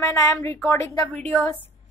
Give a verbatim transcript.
when I am recording the videos.